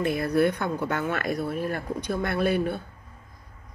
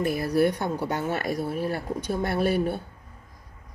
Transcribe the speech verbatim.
để ở dưới phòng của bà ngoại rồi nên là cũng chưa mang lên nữa.